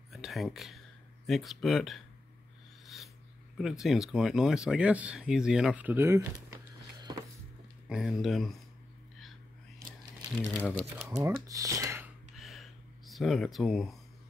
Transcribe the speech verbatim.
a tank expert, but it seems quite nice, I guess. Easy enough to do. And um, here are the parts. So it's all